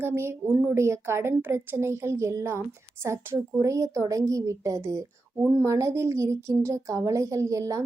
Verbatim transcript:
தங்கமே, உன்னுடைய கடன் பிரச்சனைகள் எல்லாம் சற்று குறைய தொடங்கிவிட்டது. உன் மனதில் இருக்கின்ற கவலைகள் எல்லாம்